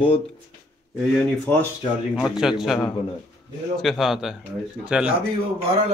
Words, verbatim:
बहुत यानी fast charging के लिए मॉड्यूल बना है, इसके साथ है।